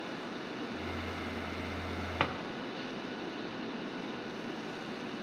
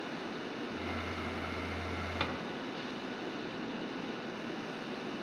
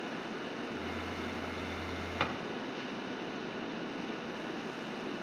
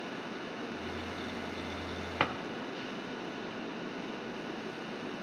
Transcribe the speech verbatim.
(no speech)